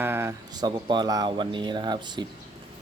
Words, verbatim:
สปป.ลาววันนี้นะครับสิบ